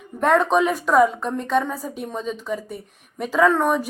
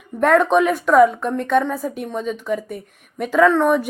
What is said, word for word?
Bad cholesterol कमी करण्यासाठी मदत करते. मित्रांनो,